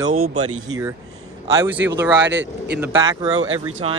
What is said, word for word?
Nobody here. I was able to ride it in the back row every time.